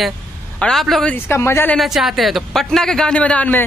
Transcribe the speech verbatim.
और आप लोग इसका मजा लेना चाहते हैं तो पटना के गांधी मैदान में